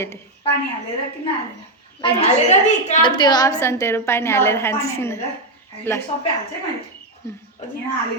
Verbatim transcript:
पानी हालेर किन हालेर पानी हालेर नि त्यो अप्सन तेरो पानी हालेर खान्छस् नि ल सबै हाल्छ मैले यहाँ हाले